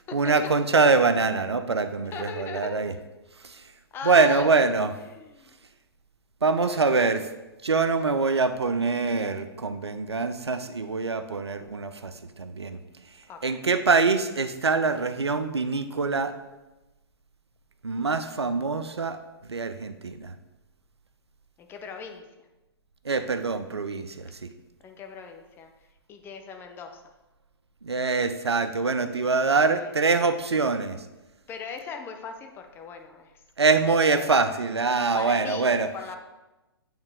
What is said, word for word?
Una concha de banana, ¿no? Para que me resbalara ahí. Bueno, bueno. Vamos a ver. Yo no me voy a poner con venganzas y voy a poner una fácil también. ¿En qué país está la región vinícola más famosa de Argentina? ¿En qué provincia? Eh, perdón, provincia, sí. ¿En qué provincia? Y tiene que ser Mendoza. Exacto, bueno, te iba a dar tres opciones. Pero esa es muy fácil porque, bueno, es... Es muy fácil, ah, bueno, bueno.